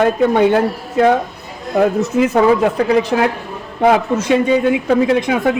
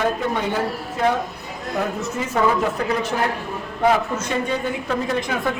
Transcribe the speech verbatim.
ते महिलांच्या दृष्टीने सर्वात जास्त कलेक्शन आहेत, पुरुषांच्या ह्याच्यानी कमी कलेक्शन असतात.